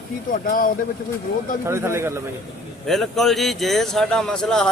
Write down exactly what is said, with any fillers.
ਕੀ ਤੁਹਾਡਾ ਉਹਦੇ ਵਿੱਚ ਕੋਈ ਵਿਰੋਧ ਦਾ ਵੀ ਥੱਲੇ ਥੱਲੇ ਕਰ ਲਓ ਭਾਈ। ਬਿਲਕੁਲ ਜੀ, ਜੇ ਸਾਡਾ ਮਸਲਾ